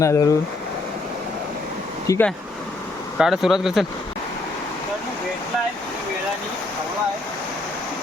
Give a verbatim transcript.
ना जरूर ठीक आहे काढा सुरुवात कर चल तर मग भेटला आहे वेळाने हवा आहे